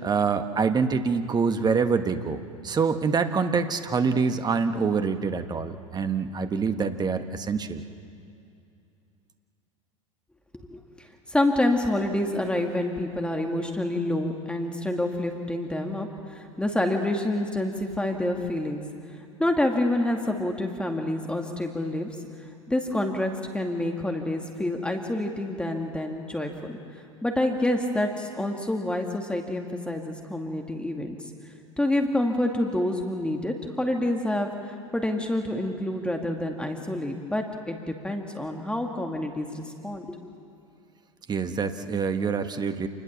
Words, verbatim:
uh, identity goes wherever they go. So in that context, holidays aren't overrated at all, and I believe that they are essential. Sometimes holidays arrive when people are emotionally low, and instead of lifting them up, the celebrations intensify their feelings. Not everyone has supportive families or stable lives. This contrast can make holidays feel isolating than, than joyful. But I guess that's also why society emphasizes community events. To give comfort to those who need it, holidays have potential to include rather than isolate, but it depends on how communities respond. Yes, that's uh, you're absolutely